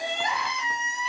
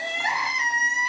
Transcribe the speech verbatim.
(no speech)